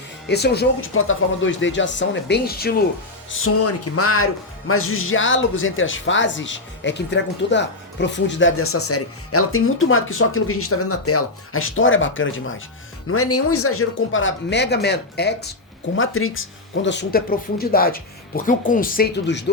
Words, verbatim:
Esse é um jogo de plataforma dois D de ação, né? Bem estilo Sonic, Mario, mas os diálogos entre as fases é que entregam toda a profundidade dessa série. Ela tem muito mais do que só aquilo que a gente tá vendo na tela. A história é bacana demais. Não é nenhum exagero comparar Mega Man X com Matrix, quando o assunto é profundidade. Porque o conceito dos dois